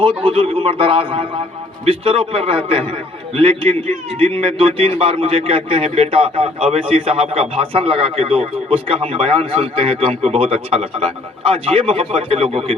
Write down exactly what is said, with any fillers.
बहुत बुजुर्ग उम्र दराज हैं, बिस्तरों पर रहते हैं, लेकिन दिन में दो तीन बार मुझे कहते हैं बेटा अवैसी साहब का भाषण लगा के दो, उसका हम बयान सुनते हैं तो हमको बहुत अच्छा लगता है। आज ये मोहब्बत है लोगों के